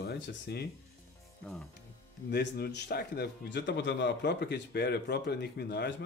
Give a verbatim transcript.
assim. Ah. Nesse, no destaque, né? Podia estar botando a própria Katy Perry, a própria Nicki Minaj,